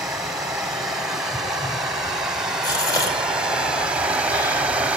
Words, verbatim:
(no speech)